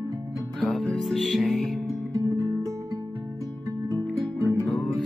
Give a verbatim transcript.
covers the shame.